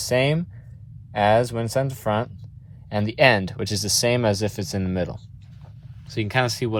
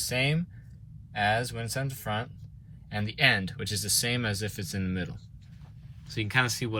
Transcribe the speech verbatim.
same as when it's on the front, and the end, which is the same as if it's in the middle. So you can kind of see what